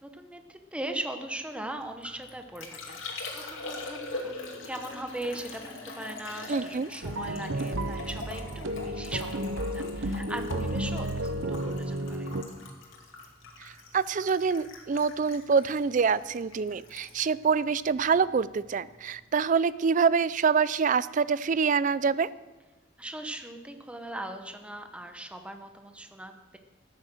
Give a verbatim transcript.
নতুন নেতৃত্বে সদস্যরা অনিশ্চয়তায় পড়ে থাকেন। নতুন প্রধান উম, কেমন হবে সেটা বুঝতে পারে না, হুম হুম। একটু সময় লাগে, তাই সবাই একটু বেশি সতর্ক হয়ে যান। আর পরিবেশও দ্রুত বদলে যেতে পারে। আচ্ছা, যদি ন- নতুন প্রধান যে আছেন টিমের, সে পরিবেশটা ভালো করতে চান, তাহলে কিভাবে সবার সে আস্থাটা ফিরিয়ে আনা যাবে? আসলে শুরুতেই খোলামেলা আলোচনা আর সবার মতামত শোনা